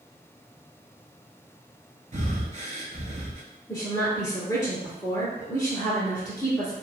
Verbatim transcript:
We shall not be so rich as before, but we shall have enough to keep us